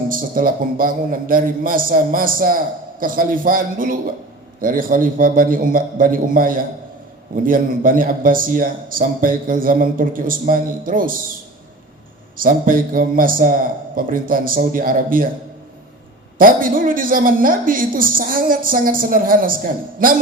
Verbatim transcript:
setelah pembangunan dari masa-masa kekhalifahan dulu, dari Khalifah Bani Umma, Bani Umayyah, kemudian Bani Abbasiyah, sampai ke zaman Turki Utsmani, terus sampai ke masa pemerintahan Saudi Arabia. Tapi dulu di zaman Nabi itu sangat-sangat sederhana sekali. Namun